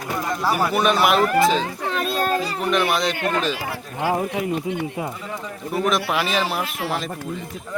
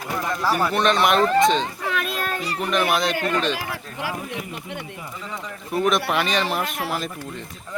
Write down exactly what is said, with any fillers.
তিন কুইন্টাল মাল উঠছে, তিন কুইন্টাল মাছ এই পুকুরে, পুকুরে পানি আর মাছ সমানে পুকুরে।